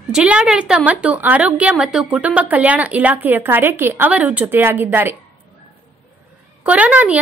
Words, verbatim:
ಜಿಲ್ಲಾಡಳಿತ ಮತ್ತು ಆರೋಗ್ಯ ಮತ್ತು ಕುಟುಂಬ ಕಲ್ಯಾಣ ಇಲಾಖೆಯ ಕಾರ್ಯಕ್ಕೆ ಅವರು ಜೊತೆಯಾಗಿದ್ದಾರೆ. ಕೊರೋನಾ